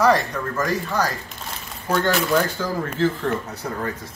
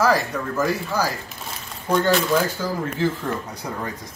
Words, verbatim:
Hi everybody, hi. Four Guys Blackstone Review Crew. I said it right this time.